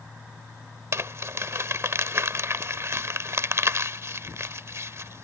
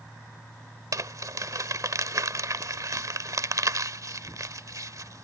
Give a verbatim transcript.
(no speech)